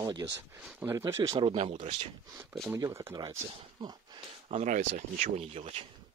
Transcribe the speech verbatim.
Молодец. Он говорит, ну все есть народная мудрость. Поэтому делай как нравится. Ну, а нравится ничего не делать.